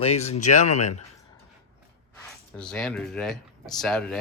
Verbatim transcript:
Ladies and gentlemen, this is Andrew today. It's Saturday.